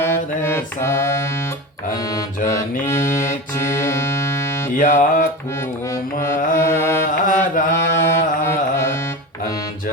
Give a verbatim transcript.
अंजनीची या कुमारा अंज